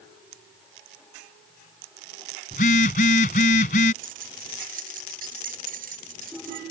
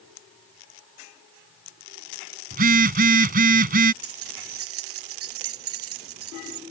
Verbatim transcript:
(no speech)